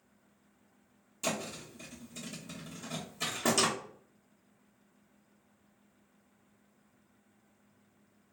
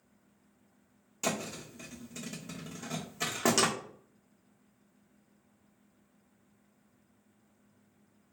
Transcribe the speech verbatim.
(no speech)